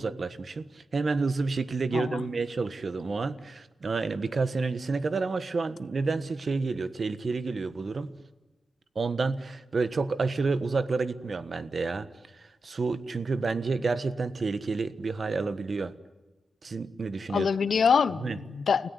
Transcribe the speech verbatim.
uzaklaşmışım. Hemen hızlı bir şekilde geri Aha. dönmeye çalışıyordum o an. Aynen birkaç sene öncesine kadar ama şu an nedense şey geliyor, tehlikeli geliyor bu durum. Ondan böyle çok aşırı uzaklara gitmiyorum ben de ya. Su çünkü bence gerçekten tehlikeli bir hal alabiliyor. Siz ne düşünüyorsunuz? Alabiliyor. Değil mi? Da-